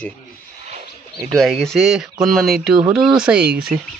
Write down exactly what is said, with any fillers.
এইটো আহি গৈছে কোন মানে এইটো সৰু চাই আহি গৈছে